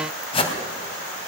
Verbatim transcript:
(no speech)